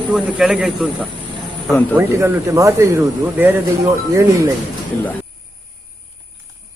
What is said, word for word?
ಒಂದು ಕೆಳಗೆ ಇತ್ತು ಅಂತ ಒಂಟಿಗಲ್ಲುಟ್ಟೆ ಮಾತ್ರ ಇರುವುದು, ಬೇರೆ ದೆಯ್ಯ ಏನಿಲ್ಲ ಇಲ್ಲ.